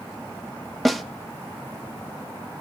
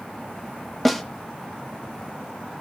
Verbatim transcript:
(no speech)